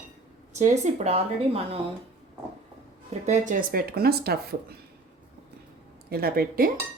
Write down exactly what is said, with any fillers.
చేసి ఇప్పుడు ఆల్రెడీ మనం ప్రిపేర్ చేసి పెట్టుకున్న స్టఫ్ ఇలా పెట్టి